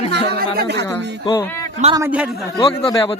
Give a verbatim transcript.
মারা মারি দেখা তুমি ও মারা মারি দেখা দিতা ও কি তো বেয়া